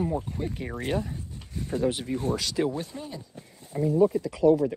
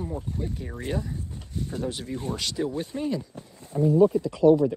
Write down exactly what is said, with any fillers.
more quick area for those of you who are still with me. And I mean, look at the clover that